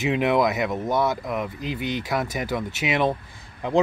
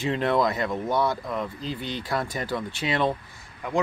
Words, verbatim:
You know, I have a lot of E V content on the channel. Uh, one